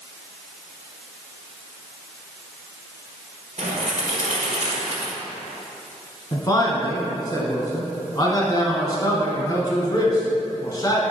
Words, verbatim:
And finally, said Wilson, I got down on my stomach and fell to his wrist. Well, shot